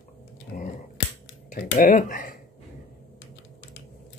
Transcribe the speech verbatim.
Take that.